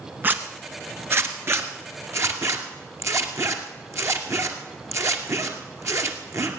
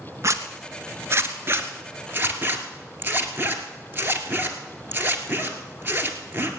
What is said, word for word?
(no speech)